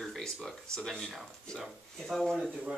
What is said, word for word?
through Facebook. So then you know. So if I wanted to run